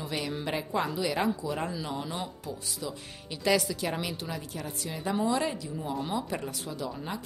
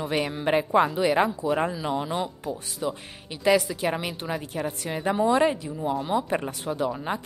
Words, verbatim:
novembre, quando era ancora al nono posto. Il testo è chiaramente una dichiarazione d'amore di un uomo per la sua donna,